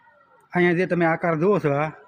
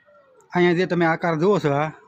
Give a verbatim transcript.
અહીંયા જે તમે આકાર જુઓ છો આ